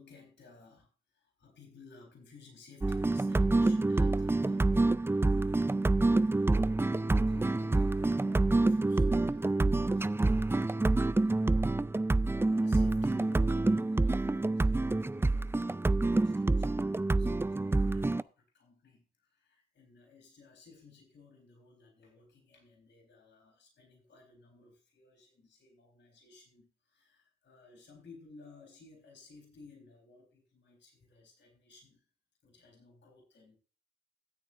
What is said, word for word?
look at uh, uh, people uh, confusing safety with sanitation. Corporate company, and uh, it's uh, safe and secure in the role that they're working in, and they're uh, spending quite a number of years in the same organization. Uh, some people uh, see it as safety, and a lot of people might see it as stagnation, which has no growth. And